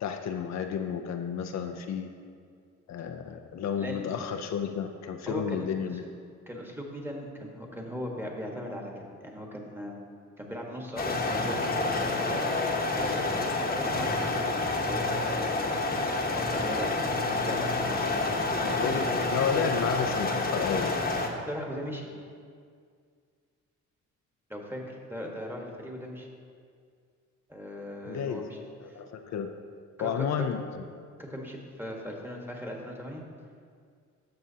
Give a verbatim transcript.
تحت المهاجم، وكان مثلا في آه لو لان متأخر شوية كان كان هو فيرمينيو كان دينيو. كان اسلوب ميلان، كان هو كان هو بيع- بيعتمد على كده. يعني هو كان كان بيلعب نص ابيض ومهاجم. وده اه لعب معاه بس متأخر قوي. لا لا، وده مشي. لو فاكر، ده ده راح الفريق وده مشي. آه هو جايز، مشي. أنا فاكر. هو كاكا كاكا عموما كاكا مشي في في ألفين، في اخر ألفين وثمانية.